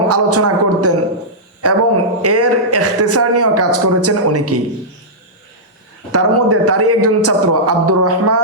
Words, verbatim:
আলোচনা করতেন এবং এর ইখতিসার নিয়ে কাজ করেছেন অনেকেই। তার মধ্যে তারই একজন ছাত্র আব্দুর রহমান